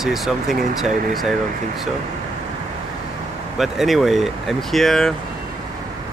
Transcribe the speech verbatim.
See something in Chinese? I don't think so. But anyway, I'm here